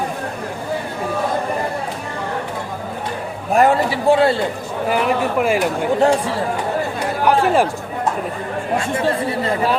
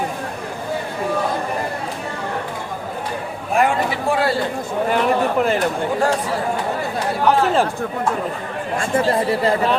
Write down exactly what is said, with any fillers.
ভাই অনেকদিন পরে এলাম। হ্যাঁ অনেকদিন পরে এলাম ভাই। কোথায় ছিলেন? আসছিলাম।